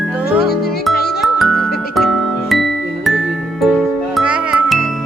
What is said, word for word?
তুমি খাইয়ে দাও।